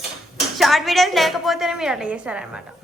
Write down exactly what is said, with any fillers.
Short videos లేకపోతేనే మీరు అట్లా చేస్తారనమాట.